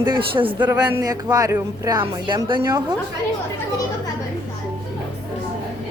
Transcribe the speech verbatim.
Дивіться, здоровенний акваріум, прямо йдемо до нього.